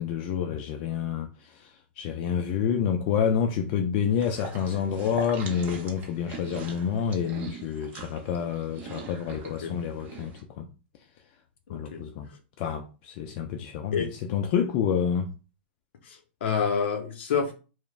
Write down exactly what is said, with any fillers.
de jours et j'ai rien, j'ai rien vu. Donc ouais, non, tu peux te baigner à certains endroits, mais bon, faut bien choisir le moment et non, tu n'iras pas, euh, tu iras pas voir les poissons, les requins et tout quoi, Ok. malheureusement. Enfin, c'est c'est un peu différent, mais Et c'est ton truc ou... euh, euh, surf